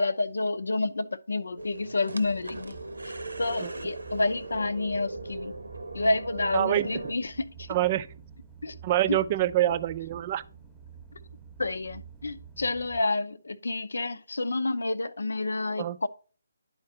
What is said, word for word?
था जो जो मतलब पत्नी बोलती है कि स्वर्ग में मिलेंगे, तो वही कहानी है उसकी भी कि भाई वो हाँ दारू भाई, पी हमारे हमारे जोक से मेरे को याद आ गया ये वाला। सही है। चलो यार, ठीक है, सुनो ना, मेरा मेरा एक हाँ